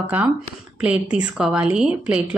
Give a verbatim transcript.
ఒక ప్లేట్ తీసుకోవాలి. ప్లేట్లో